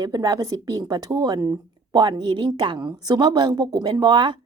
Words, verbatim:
เป็นว่าเพิ่นสิปิ้งปลาทูป่อนอีลิงกังสุมาเบิ่งพวกกูแม่นบ่